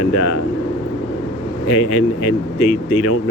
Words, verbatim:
and uh, and and, and they they don't know